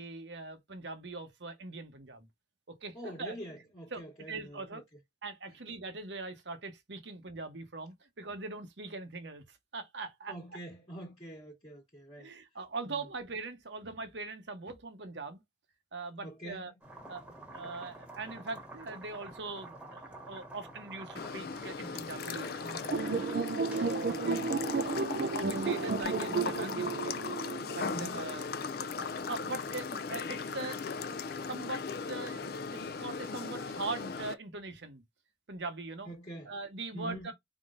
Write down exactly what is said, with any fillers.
uh, Punjabi of uh, Indian Punjab. Okay. Oh, really? So Okay, okay. I it is didn't know. also, Okay. and actually that is where I started speaking Punjabi from, because they don't speak anything else. Okay, okay, okay, okay, right. Uh, although Mm. my parents, although my parents are both from Punjab, uh, but uh, Okay. uh, uh, and in fact uh, they also uh, often used to speak uh, in Punjabi while uh, uh, Okay. obviously it is like any other language, and uh, uh, but it, uh, it's uh, somewhat uh, got a somewhat hard uh, intonation, Punjabi. You know, Okay. uh, the words are Mm-hmm.